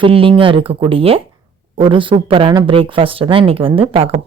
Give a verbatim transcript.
ஃபில்லிங்காக இருக்கக்கூடிய ஒரு சூப்பரான பிரேக்ஃபாஸ்ட்டை தான் இன்றைக்கி வந்து பார்க்க